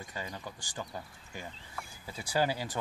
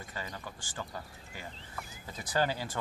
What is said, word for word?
Okay, and I've got the stopper here. But to turn it into